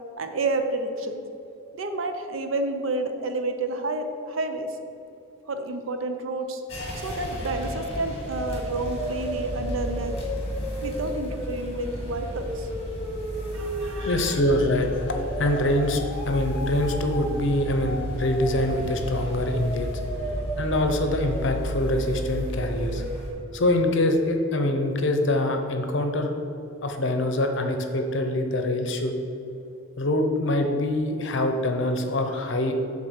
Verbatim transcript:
and A I predictions. They might even build elevated high, highways for important roads so that dinosaurs can uh, roam freely under them without interfering with vehicles. Yes, you are right. And trains, I mean, trains too would be, I mean, redesigned with the stronger engines and also the impactful resistant carriers. So, in case, I mean, in case the encounter of dinosaur unexpectedly, the rails should route might be have tunnels or high